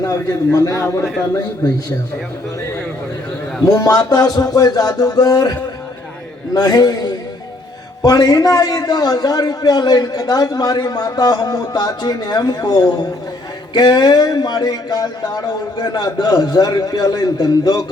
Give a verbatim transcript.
મને આવડતા નહીં પૈસા હું માતા છું કોઈ જાદુગર નહીં પણ એના એ દસ હજાર રૂપિયા લઈને કદાચ મારી માતા હું તાચીને એમ કહું કે મારી કાલ દાડો ઉગેના દસ હજાર રૂપિયા લઈને ધંધો